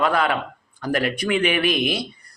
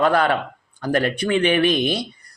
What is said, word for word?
அவதாரம். அந்த லட்சுமி தேவி